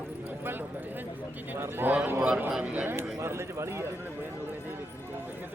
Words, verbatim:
ਬਹੁਤ ਮੁਬਾਰਕਾਂ ਵੀ ਲੱਗੇ